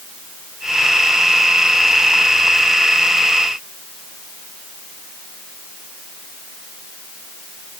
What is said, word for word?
(no speech)